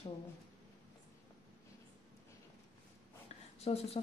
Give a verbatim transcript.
so so so, so